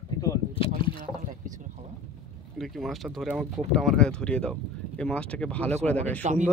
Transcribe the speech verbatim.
দেখি মাছটা ধরে আমার কোপটা আমার কাছে ধরিয়ে দাও। এই মাছটাকে ভালো করে দেখায়, সুন্দর